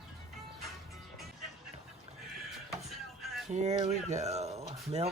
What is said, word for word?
Here we go. Milk